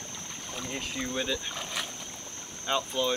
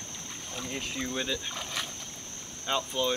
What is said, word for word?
an issue with it outflowing.